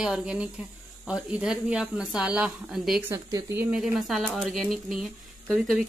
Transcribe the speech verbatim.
Organic है। और इधर भी आप मसाला देख सकते हो, तो ये मेरे मसाला ऑर्गेनिक नहीं है। कभी कभी